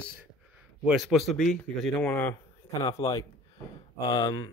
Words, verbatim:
where it's supposed to be, because you don't want to kind of like um,